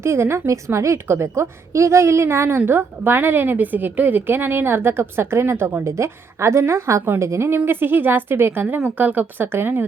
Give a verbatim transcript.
ಇದನ್ನು ಮಿಕ್ಸ್ ಮಾಡಿ ಇಟ್ಕೋಬೇಕು. ಈಗ ಇಲ್ಲಿ ನಾನೊಂದು ಬಾಣಲೆಯನ್ನು ಬಿಸಿಗಿಟ್ಟು ಇದಕ್ಕೆ ನಾನೇನು ಅರ್ಧ ಕಪ್ ಸಕ್ಕರೆನ ತೊಗೊಂಡಿದ್ದೆ ಅದನ್ನು ಹಾಕ್ಕೊಂಡಿದ್ದೀನಿ. ನಿಮಗೆ ಸಿಹಿ ಜಾಸ್ತಿ ಬೇಕಂದರೆ ಮುಕ್ಕಾಲು ಕಪ್ ಸಕ್ಕರೆನ ನೀವು